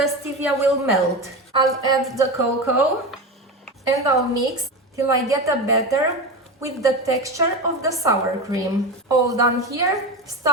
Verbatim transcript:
The stevia will melt. I'll add the cocoa and I'll mix till I get a batter with the texture of the sour cream. All done here. Start